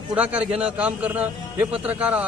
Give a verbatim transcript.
पुढाकार घेणं, काम करणं हे पत्रकार